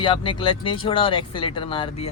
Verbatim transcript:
आपने क्लच नहीं छोड़ा और एक्सीलेटर मार दिया।